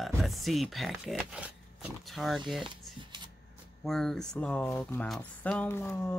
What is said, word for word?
a seed packet from Target. Words log, milestone log.